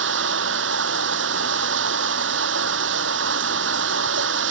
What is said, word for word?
(no speech)